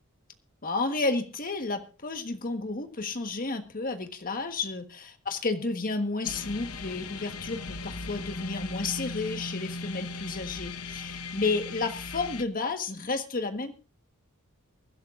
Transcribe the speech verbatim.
Bah, en réalité, la poche du kangourou peut changer un peu avec l'âge, heu, parce qu'elle devient moins souple et l'ouverture peut parfois devenir moins serrée chez les femelles plus âgées. Mais la forme de base reste la même